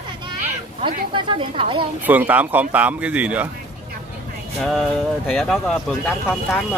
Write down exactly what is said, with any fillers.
Ở chú có số điện thoại không? Phường tám khóm tám cái gì nữa? Ờ, thì ở đó phường tám khóm tám